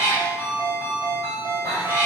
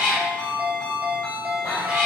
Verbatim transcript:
(no speech)